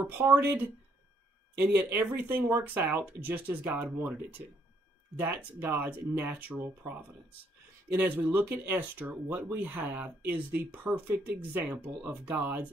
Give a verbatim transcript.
parted, and yet everything works out just as God wanted it to. That's God's natural providence. And as we look at Esther, what we have is the perfect example of God's